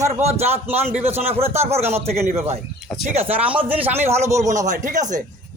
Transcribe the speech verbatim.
তারপর জাত মান বিবেচনা করে তারপর আমার থেকে নিবে ভাই। ঠিক আছে, আর আমার জিনিস আমি ভালো বলবো না ভাই। ঠিক আছে,